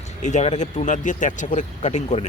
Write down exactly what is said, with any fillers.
এই জায়গাটাকে প্রুনার দিয়ে তেরছা করে কাটিং করে